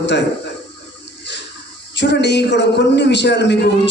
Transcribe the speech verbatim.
చూడండి ఇక్కడ కొన్ని విషయాలు మీకు